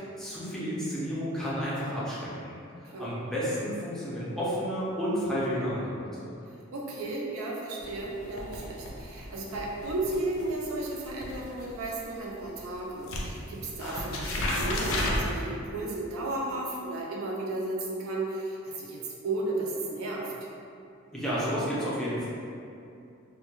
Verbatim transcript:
Zu viel Inszenierung kann einfach abschrecken. Am Klar. besten funktionieren offene und freiwillige Angebote. Okay, ja, verstehe. Ja, nicht schlecht. Also bei uns hielten ja solche Veränderungen meist nur ein paar Tage. Gibt es da vielleicht Tricks, wie man solche Impulse dauerhaft oder immer wieder setzen kann? Also jetzt ohne, dass es nervt. Ja, sowas gibt's auf jeden Fall.